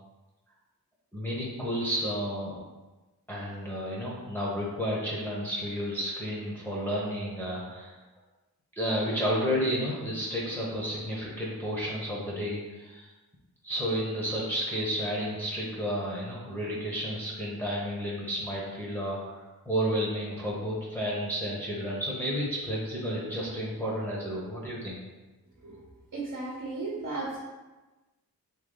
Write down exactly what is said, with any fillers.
Many schools uh, and uh, you know now require children to use screen for learning, uh, uh, which already you know this takes up a significant portions of the day. So in the such case, adding strict uh, you know reduction screen timing limits might feel uh, overwhelming for both parents and children. So maybe it's flexible, it's just important as a rule. What do you think? Exactly. That's